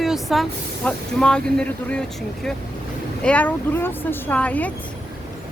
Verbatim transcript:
Duruyorsa, cuma günleri duruyor çünkü. Eğer o duruyorsa şayet